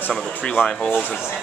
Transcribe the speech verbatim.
some of the tree line holes, and